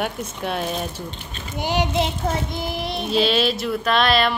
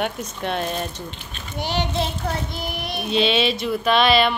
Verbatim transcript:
किसका है जूता? ये देखो जी, ये जूता है